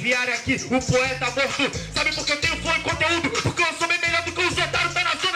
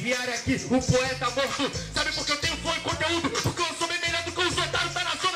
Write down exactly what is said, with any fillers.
Viário aqui, o poeta morto. Sabe por que eu tenho fome e conteúdo? Porque eu sou bem melhor do que os otários da nação.